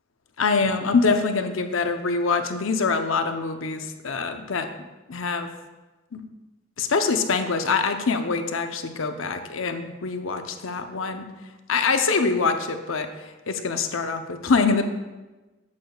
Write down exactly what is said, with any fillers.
I am. I'm definitely gonna give that a rewatch, and these are a lot of movies, uh, that have especially Spanglish. I I can't wait to actually go back and rewatch that one. I I say rewatch it, but it's gonna start off with playing in the